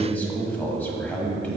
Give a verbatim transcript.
his schoolfellows for having to